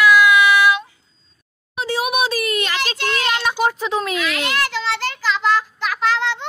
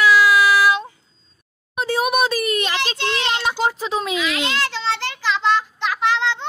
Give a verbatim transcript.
বৌদি ও বৌদি আজকে কি রান্না করছো তুমি? তোমাদের কাপা কাপা বাবু